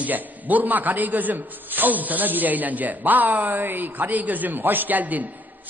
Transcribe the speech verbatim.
Burma Karagöz'üm, altına bir eğlence. Vay Karagöz'üm, hoş geldin.